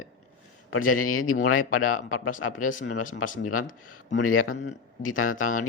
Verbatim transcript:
Perjanjian ini dimulai pada empat belas April seribu sembilan ratus empat puluh sembilan, kemudian akan ditandatangani